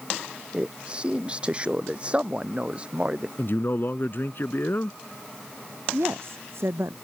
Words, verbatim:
It seems to show that someone knows more than... And you no longer drink your beer? Yes, said Bud.